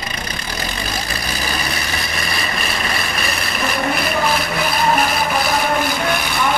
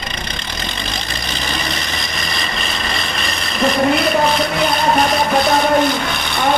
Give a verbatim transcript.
(no speech)